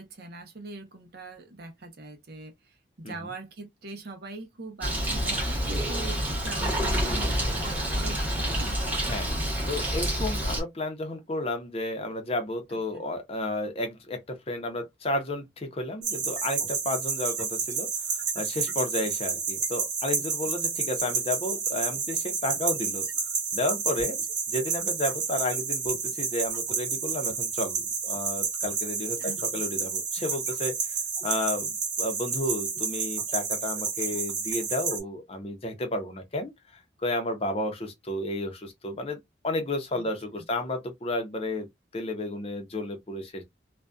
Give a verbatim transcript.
আছেন আসলে এরকমটা দেখা যায় যে হু, হু। যাওয়ার ক্ষেত্রে সবাই খুব আগ্রহী কিন্তু হ্যাঁ, তো এরকম আমরা প্ল্যান যখন করলাম যে আমরা যাবো তো আচ্ছা। অ আ এক একটা ফ্রেন্ড আমরা চার জন ঠিক হইলাম। কিন্তু আরেকটা পাঁচ জন যাওয়ার কথা ছিল। আ শেষ পর্যায়ে এসে আরকি। তো আরেকজন বলল যে, "ঠিক আছে আমি যাবো।" আ এমনকি সে টাকাও দিল। দেওয়ার পরে যেদিন আমরা যাবো তার আগের দিন বলতেছি যে, "আমরা তো রেডি করলাম এখন চল। আ কালকে রেডি হয়ে থাক, সকালে উঠে যাবো।" সে বলতেছে, আ আ "বন্ধু তুমি টাকাটা আমাকে দিয়ে দাও, আমি যাইতে পারব না।" "কেন?" কয়, "আমার বাবা অসুস্থ, এই অসুস্থ।" মানে অনেকগুলো ছল দেওয়া শুরু করছে। আমরা তো পুরা একবারে তেলে বেগুনে জ্বলে পুড়ে শেষ।